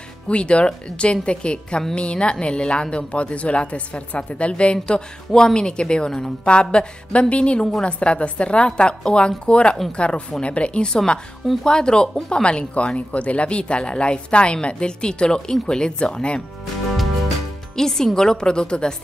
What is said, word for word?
Guido, gente che cammina nelle lande un po' desolate e sferzate dal vento, uomini che bevono in un pub, bambini lungo una strada sterrata o ancora un carro funebre, insomma un quadro un po' malinconico della vita, la lifetime del titolo in quelle zone. Il singolo, prodotto da